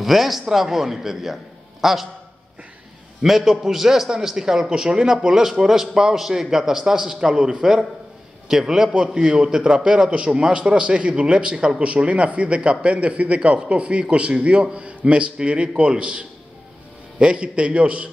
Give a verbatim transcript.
Δεν στραβώνει, παιδιά. Άστο. Με το που ζέστανε στη Χαλκοσολίνα, πολλές φορές πάω σε εγκαταστάσεις καλοριφέρ και βλέπω ότι ο τετραπέρατος ο μάστορας έχει δουλέψει χαλκοσολίνα φι δεκαπέντε, φι δεκαοκτώ, φι είκοσι δύο με σκληρή κόλληση. Έχει τελειώσει.